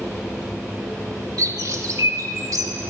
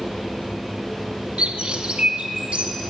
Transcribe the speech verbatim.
(no speech)